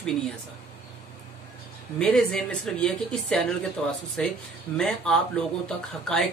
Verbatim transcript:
भी नहीं ऐसा। मेरे ज़हन में सिर्फ ये है कि इस चैनल के तवासुस से मैं आप लोगों तक हकायक